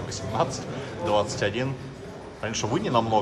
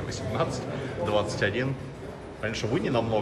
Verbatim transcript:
восемнадцать, двадцать один. Конечно, вы не намного.